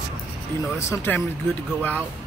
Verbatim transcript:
You know, sometimes it's good to go out